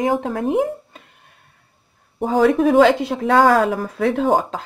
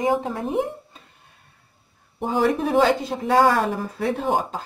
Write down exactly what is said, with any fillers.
مية وتمانين، وهوريكم دلوقتي شكلها لما افردها واقطعها.